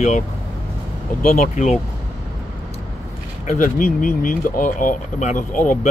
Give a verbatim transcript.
a danakilok, ezek mind-mind-mind a, a, már az arab